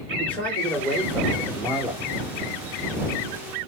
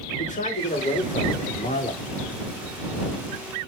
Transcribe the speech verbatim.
We tried to get away from it, Marla.